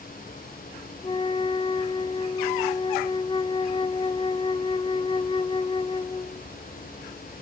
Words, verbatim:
(no speech)